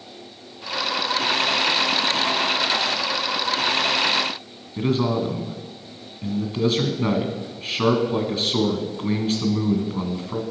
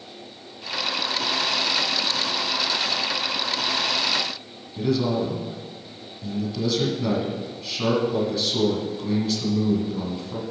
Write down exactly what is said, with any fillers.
It is autumn, and in the desert night, sharp like a sword, gleams the moon upon the